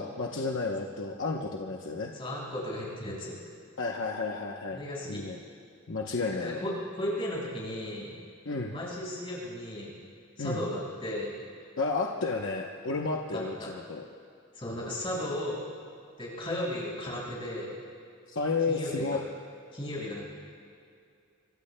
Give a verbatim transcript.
抹茶じゃないわ、えっと、あんことかのやつだよね。そう、あんことが入ってるやつ。はいはいはいはいはい。あれが好き。いいね。間違いない。保育園の時に、うん、毎週水曜日に茶道があって、うん、あ、あったよね。俺もあったよ、うちの子。そう、なんか茶道で火曜日が空手で、金曜日が、金曜日が